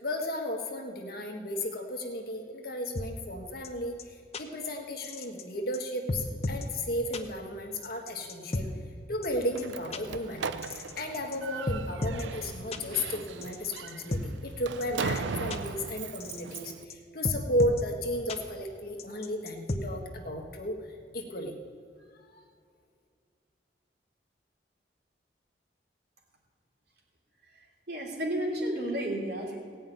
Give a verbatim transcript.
Girls are often denied basic opportunity, encouragement from family, representation in leaderships, and safe environments are essential to building empowered women. And above all, empowerment is not just a woman's responsibility. It requires men, families, and communities to support the change of collectively only then we talk about true equally. Yes, when you mention rural areas,